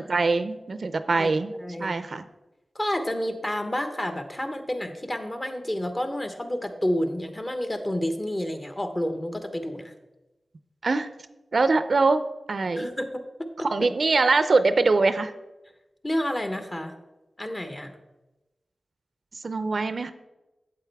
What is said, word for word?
ใจนึกถึงจะไปใช่ค่ะก็อาจจะมีตามบ้างค่ะแบบถ้ามันเป็นหนังที่ดังมากๆจริงๆแล้วก็นุ่นชอบดูการ์ตูนอย่างถ้ามันมีการ์ตูนดิสนีย์อะไรเงี้ยออกลงนุ่นก็จะไปดูนะอ่ะแล้วแล้วอะไรของดิสนีย์ล่าสุดได้ไปดูไหมคะเรื่องอะไรนะคะอันไหนอะสโนไวท์ไหมคะ